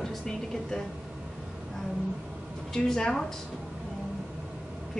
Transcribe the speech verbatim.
Just need to get the um, dews out.